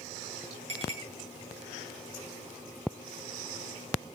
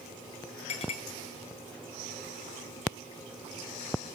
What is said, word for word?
(no speech)